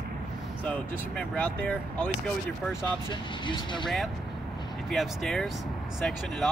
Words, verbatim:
So just remember out there, always go with your first option, using the ramp. If you have stairs, section it off.